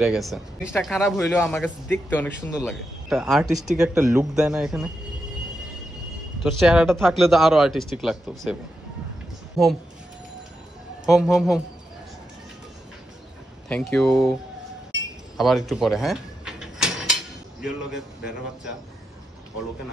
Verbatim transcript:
হয়ে গেছে। জিনিসটা খারাপ হইলেও আমার কাছে দেখতে অনেক সুন্দর লাগে, একটা আর্টিস্টিক একটা লুক দেয় না এখানে। তোর চেহারাটা থাকলে তো আরো আর্টিস্টিক লাগতো। Seven home home home home thank you. আবার একটু পরে। হ্যাঁ